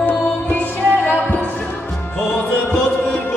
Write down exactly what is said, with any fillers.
(no speech)